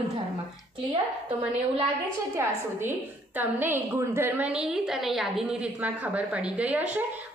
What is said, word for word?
ગુણધર્મ ક્લિયર। તો મને એવું લાગે છે ત્યાં સુધી તમને ગુણધર્મની રીત અને યાદીની રીતમાં ખબર પડી ગઈ હશે।